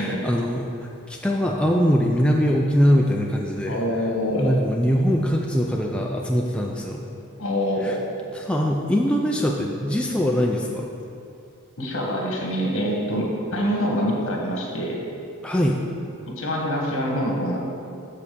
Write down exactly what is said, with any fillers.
あの北は青森、南は沖縄みたいな感じで、なんかもう日本各地の方が集まってたんですよ。おお。ただ、あの、インドネシアって時差はないんですか？時差はですね、えっと、タイムゾーンがみっつありまして、はい。一番東は日本の